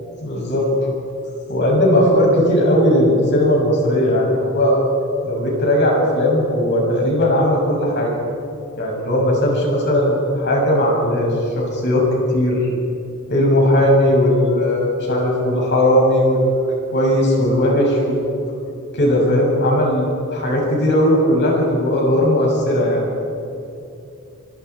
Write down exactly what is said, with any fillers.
بالظبط. وقدم افكار كتير قوي للسينما المصريه، يعني هو لو جيت تراجع افلامه هو تقريبا عمل كل حاجه. يعني اللي هو ما سابش مثلا حاجه ما عملهاش، شخصيات كتير، المحامي والمش عارف والحرامي والكويس والوحش وكده، فاهم؟ عمل حاجات كتير قوي وكلها كانت ادوار مؤثره يعني.